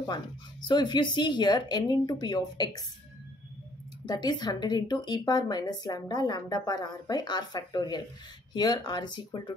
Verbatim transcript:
one. So if you see here, n into p of x, that is one hundred into e power minus lambda, lambda power r by r factorial. Here r is equal to